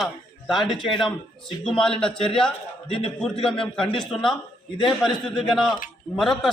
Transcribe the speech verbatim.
దాడి చేయడం సిగ్గుమాలిన చర్య. దీన్ని పూర్తిగా మేము ఖండిస్తున్నాం. ఇదే పరిస్థితి కన్నా మరొక